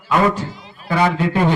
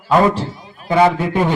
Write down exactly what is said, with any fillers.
out करार देते हुए